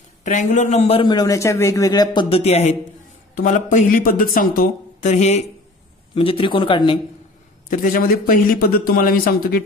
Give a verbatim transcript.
Triangular number मिळवण्याच्या वेगवेगळ्या पद्धती आहेत. तुम्हाला पहिली पद्धत सांगतो, तर हे म्हणजे त्रिकोण काढणे. तर त्याच्यामध्ये पहिली पद्धत तुम्हाला मी सांगतो की